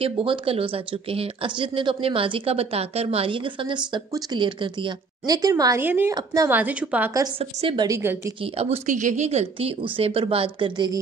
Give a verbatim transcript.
के बहुत क्लोज आ चुके हैं। असजित ने तो अपने माजी का बताकर मारिया के सामने सब कुछ क्लियर कर दिया, लेकिन मारिया ने अपना माजी छुपाकर सबसे बड़ी गलती की। अब उसकी यही गलती उसे बर्बाद कर देगी।